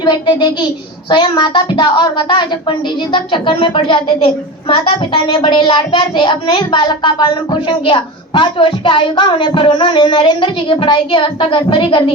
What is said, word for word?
बैठते थे कि स्वयं माता पिता और कथावाचक पंडित जी तक चक्कर में पड़ जाते थे। माता पिता ने बड़े लाड प्यार से अपने इस बालक का पालन पोषण किया। पाँच वर्ष की आयु का होने पर उन्होंने नरेंद्र जी की पढ़ाई की व्यवस्था घर पर ही कर दी।